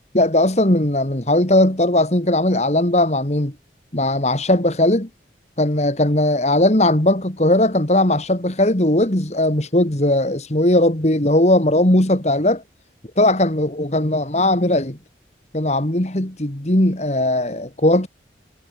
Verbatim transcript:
لا ده اصلا من من حوالي ثلاث اربع سنين كان عامل اعلان بقى مع مين؟ مع مع الشاب خالد. كان كان اعلان عن بنك القاهره، كان طالع مع الشاب خالد وويجز، آه مش ويجز، آه اسمه ايه يا ربي، اللي هو مروان موسى بتاع الراب. طلع كان وكان مع امير عيد. كانوا عاملين حته الدين آه كوات.